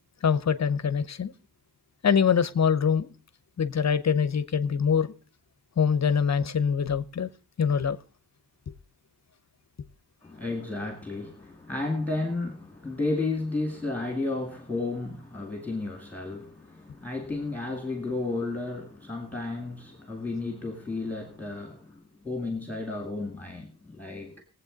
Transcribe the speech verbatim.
comfort, and connection. And even a small room with the right energy can be more home than a mansion without love. You know, love. Exactly. And then there is this uh, idea of home uh, within yourself. I think as we grow older, sometimes uh, we need to feel at uh, home inside our own mind. Like